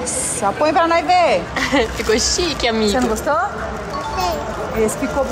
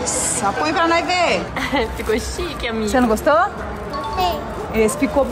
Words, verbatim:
Só põe pra nós ver. Ficou chique, amiga. Você não gostou? Gostei. Esse ficou